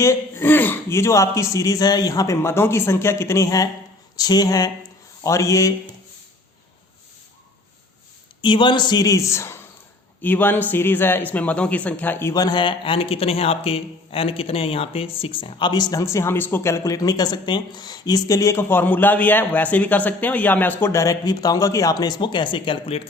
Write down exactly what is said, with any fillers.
ये ये जो आपकी सीरीज़ है, यहाँ पे मदों की संख्या कितनी है? छः है। और ये इवन सीरीज़ इवन सीरीज़ है, इसमें मदों की संख्या इवन है। एन कितने हैं आपके? एन कितने हैं यहाँ पे? सिक्स हैं। अब इस ढंग से हम इसको कैलकुलेट नहीं कर सकते हैं, इसके लिए एक फॉर्मूला भी है, वैसे भी कर सकते हैं, या मैं उसको डायरेक्ट भी बताऊंगा कि आपने इसको कैसे कैलकुलेट